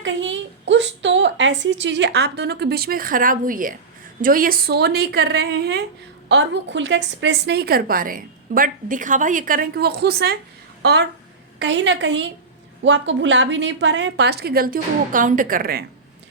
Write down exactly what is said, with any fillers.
कहीं कुछ तो ऐसी चीज़ें आप दोनों के बीच में ख़राब हुई है जो ये शो नहीं कर रहे हैं और वो खुल कर एक्सप्रेस नहीं कर पा रहे हैं, बट दिखावा ये कर रहे हैं कि वो खुश हैं और कहीं ना कहीं वो आपको भुला भी नहीं पा रहे हैं, पास्ट की गलतियों को वो काउंट कर रहे हैं।